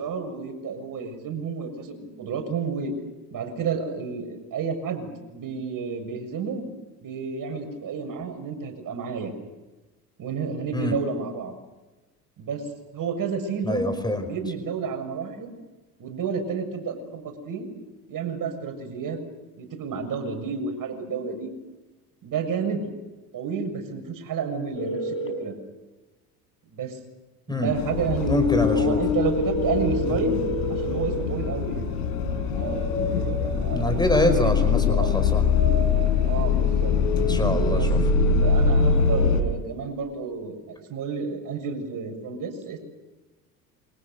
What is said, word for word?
ويبدا هو يهزمهم ويكتسب قدراتهم، وبعد كده ال- ال- اي حد بي- بيهزمه بيعمل اتفاقيه معاه ان انت هتبقى معايا وهنبني دوله امم. مع بعض. بس هو كذا ايوه سيزون بيبني فهمت. الدوله على مراحل، والدول التانيه بتبدا تخبط فيه، يعمل بقى استراتيجيات، يتفق مع الدوله دي ويحارب الدوله دي. ده جامد، طويل بس ما فيهوش حلقه ممله، نفس الفكره. بس امم. ده حاجه يعني. ممكن ابقى هو انت اشوف. لو كتبت انمي ستايل، عشان هو اسمه طويل قوي يعني، آه ممكن يعني اكيد هتلاقيه هيظهر عشان الناس يعجبك قوي. ملخصة. اه بالظبط. ان شاء الله اشوف. وانا هحضر كمان برضو اسمه انجلز فروم ذس